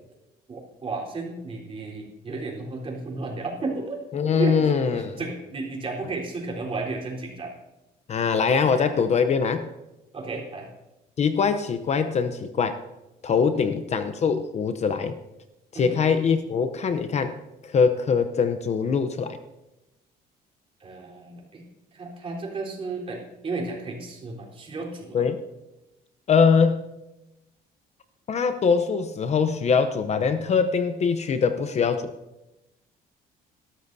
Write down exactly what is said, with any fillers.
哇哇，现你你有一点弄得更混乱了。这个嗯，你你讲不可以吃，可能我还没有这样紧张。啊，来呀、我再读多一遍啊。OK，来，奇怪，奇怪，真奇怪，头顶长出胡子来，解开嗯衣服看一看，颗颗珍珠露出来。呃，诶，它它这个是，呃，因为你讲可以吃嘛，需要煮的嘛。对，呃，大多数时候需要煮吧，但特定地区的不需要煮。